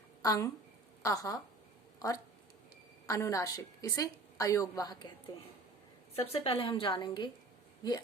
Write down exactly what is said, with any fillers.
अंग, अह और अनुनासिक, इसे अयोगवाह कहते हैं। सबसे पहले हम जानेंगे ये